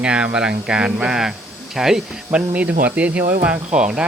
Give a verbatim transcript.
งามอลังการมากใช่มันมีหัวเตียงที่ไว้วางของได้